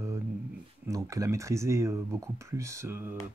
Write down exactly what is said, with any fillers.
donc la maîtriser beaucoup plus